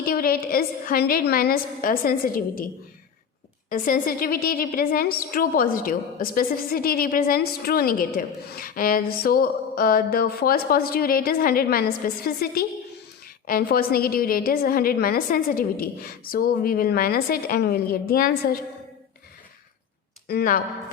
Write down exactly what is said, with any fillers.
rate is one hundred minus uh, sensitivity. Uh, sensitivity represents true positive, specificity represents true negative. And so uh, the false positive rate is one hundred minus specificity and false negative rate is one hundred minus sensitivity. So we will minus it and we will get the answer. Now